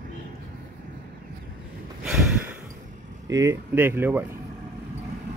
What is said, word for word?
ये देख लो भाई।